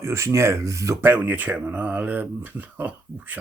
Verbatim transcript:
Już nie zupełnie ciemno, ale no,